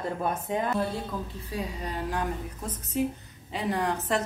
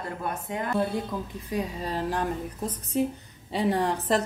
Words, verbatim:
ربع ساعة. نوريكم كيفاه نعمل الكسكسي. انا غسلت